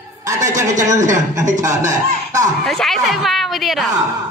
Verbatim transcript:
À, đây, chẳng, chẳng, chẳng, chẳng, chẳng, chẳng, chẳng. Nó cháy thêm ma mới điên à?